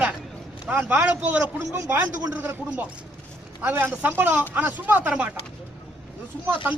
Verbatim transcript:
நான் வாழப்போகிற குடும்பம் வாழ்ந்து கொண்டிருக்கிற குடும்பம். அது அந்த சம்பளம் ஆனா சும்மா தரமாட்டான், சும்மா தந்து